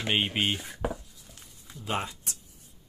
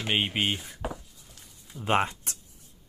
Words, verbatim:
maybe that